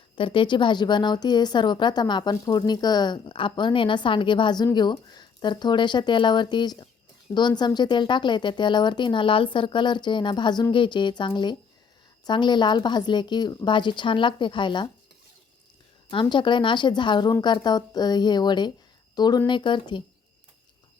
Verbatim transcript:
तर त्याची भाजी बनवते आहे. सर्वप्रथम आपण फोडणी क आपण आहे ना सांडगे भाजून घेऊ. तर थोड्याशा तेलावरती दोन चमचे तेल टाकले. त्या तेलावरती ना लालसर कलरचे ना भाजून घ्यायचे चांगले चांगले लाल भाजले की भाजी छान लागते खायला. आमच्याकडे ना असे झारून करतात हे वडे, तोडून नाही करते.